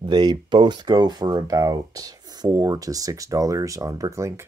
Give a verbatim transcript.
They both go for about four to six dollars on Bricklink.